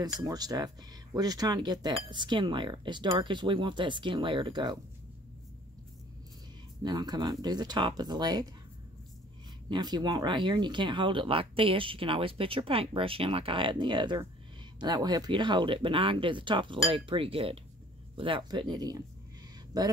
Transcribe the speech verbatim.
and some more stuff. We're just trying to get that skin layer as dark as we want that skin layer to go. And then I'll come up and do the top of the leg. Now if you want right here and you can't hold it like this, you can always put your paintbrush in like I had in the other. And that will help you to hold it. But now I can do the top of the leg pretty good without putting it in.